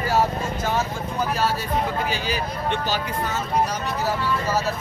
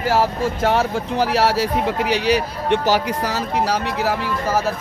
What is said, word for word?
आपको चार बच्चों वाली आज ऐसी बकरी है ये जो पाकिस्तान की नामी गिरामी उस्ताद